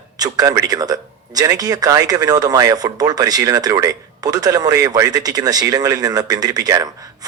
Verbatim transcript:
ചുക്കാൻ പിടിക്കുന്നത്. ജനകീയ കായിക വിനോദമായ ഫുട്ബോൾ പരിശീലനത്തിലൂടെ പുതുതലമുറയെ വഴിതെറ്റിക്കുന്ന ശീലങ്ങളിൽ നിന്ന് പിന്തിരിപ്പിക്കാനും